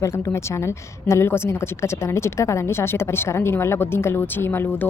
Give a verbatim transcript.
Welcome to my channel. నల్లుల కోసం నేను ఒక చిట్కా చెప్తానండి. చిట్కా కాదండి, శాశ్వత పరిష్కారం. దీనివల్ల బొద్దింకలు, చీమలు, దో